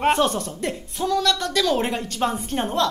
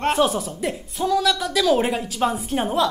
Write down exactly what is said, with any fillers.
そうそうそう。でその中でも俺が一番好きなのは